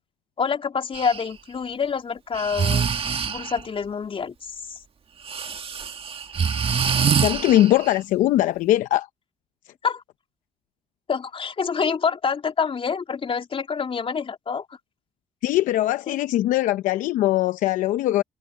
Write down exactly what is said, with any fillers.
o la capacidad de influir en los mercados bursátiles mundiales. Y a mí que me importa la segunda, la primera. Es muy importante también, porque una vez que la economía maneja todo. Sí, pero va a seguir existiendo el capitalismo. O sea, lo único que